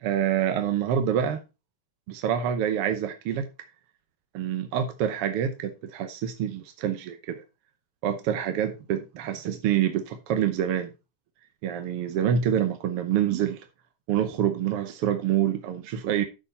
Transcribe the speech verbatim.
آآ أنا النهارده بقى بصراحة جاي عايز أحكي لك عن أكتر حاجات كانت بتحسسني بنوستالجيا كده، وأكتر حاجات بتحسسني بتفكّرني بزمان. يعني زمان كده لمّا كنا بننزل ونخرج نروح السراج مول أو نشوف أي